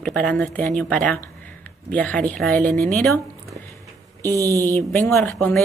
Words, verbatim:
preparando este año para viajar a Israel en enero. Y vengo a responder